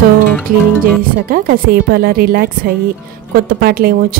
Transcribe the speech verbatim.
so cleaning చేసాక కాసేపు అలా రిలాక్స్ అయ్యి కొత్త పాటలు ఏమో